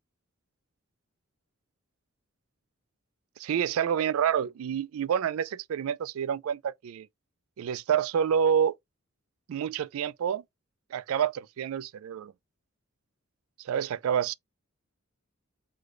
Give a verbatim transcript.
Sí, es algo bien raro. Y, y bueno, en ese experimento se dieron cuenta que el estar solo mucho tiempo acaba atrofiando el cerebro, ¿sabes? Acabas,